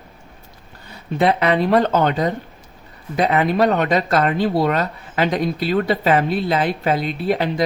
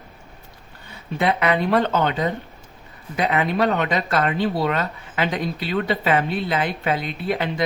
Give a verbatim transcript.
The animal order, the animal order Carnivora, and the include the family like Felidae and the